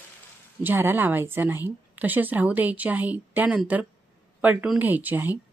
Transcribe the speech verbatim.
झारा लावायचा नाही, तसेच राहू द्यायचे आहे. त्यानंतर पलटून घ्यायचे आहे.